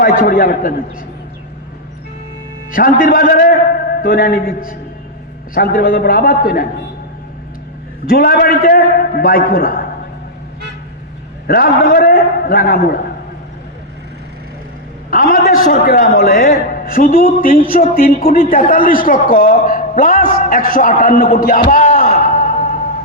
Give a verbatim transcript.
ছড়ি আরেকটা দিচ্ছি, শান্তির বাজারে তৈনানি দিচ্ছি, শান্তির বাজার পর আবার তৈনানি, জোলাবাড়িতে বাইকোরা, রাজনগরে রাঙামোড়া। আমাদের সরকার আমলে শুধু তিনশো তিন কোটি তেতাল্লিশ লক্ষ প্লাস একশো আটান্ন কোটি আবার